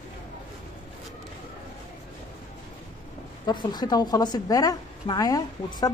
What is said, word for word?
طرف الخيط اهو خلاص اتدرى معايا واتثبت.